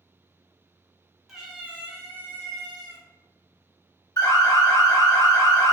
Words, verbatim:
(no speech)